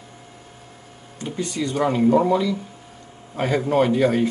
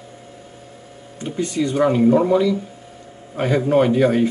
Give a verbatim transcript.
The P C is running normally. I have no idea if